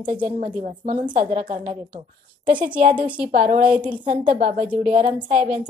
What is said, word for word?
त्यांचा जन्मदिवस म्हणून साजरा करण्यात येतो. तसेच या दिवशी पारोळा येथील संत बाबा जुडियाराम साहेब यांचा